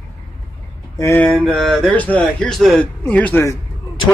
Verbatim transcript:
And uh, there's the here's the here's the